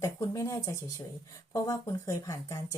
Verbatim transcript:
แต่คุณไม่แน่ใจเฉยๆเพราะว่าคุณเคยผ่านการเจ็บ